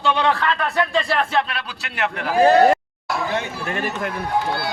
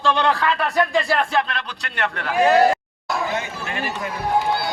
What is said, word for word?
বড় খাট আছেন দেশে আছে আপনারা বুঝছেন না আপনারা